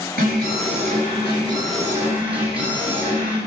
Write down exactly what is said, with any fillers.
(no speech)